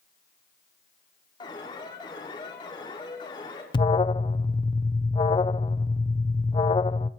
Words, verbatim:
(no speech)